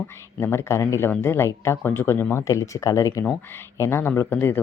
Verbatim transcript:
இந்த மாதிரி கரண்டியில் வந்து லைட்டாக கொஞ்சம் கொஞ்சமாக தெளித்து கலரிக்கணும். ஏன்னா நம்மளுக்கு வந்து இது